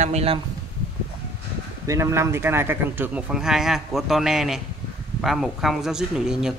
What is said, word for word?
năm mươi lăm. V năm mươi lăm thì cái này cái cần trượt một phần hai ha của Tone này. ba một không dấu xích nội địa Nhật.